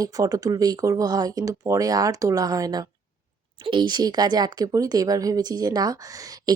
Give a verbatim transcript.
Photo তুলবে এই করবো হয়, কিন্তু পরে আর তোলা হয় না। এই সেই কাজে আটকে পড়ি। তো এবার ভেবেছি যে না